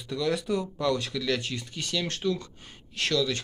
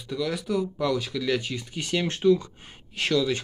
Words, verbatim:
устройство, палочка для чистки семь штук, щеточка.